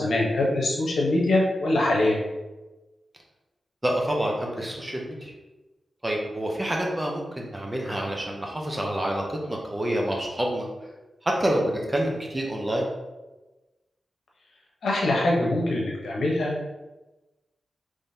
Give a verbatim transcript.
زمان قبل السوشيال ميديا والّا حاليًا؟ لأ طبعًا قبل السوشيال ميديا. طيب هو في حاجات بقى ممكن نعملها علشان نحافظ على علاقتنا قوية مع صحابنا حتى لو بنتكلم كتير أونلاين؟ أحلى حاجة ممكن إنك تعملها